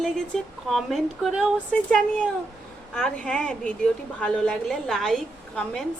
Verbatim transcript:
লেগেছে কমেন্ট করে অবশ্যই জানিও। আর হ্যাঁ, ভিডিওটি ভালো লাগলে লাইক, কমেন্ট,